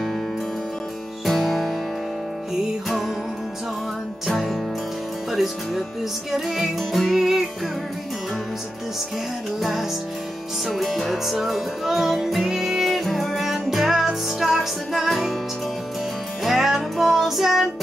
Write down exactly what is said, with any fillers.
He holds on tight, but his grip is getting weaker. He knows that this can't last, so he gets a little meaner, and death stalks the night. Animals and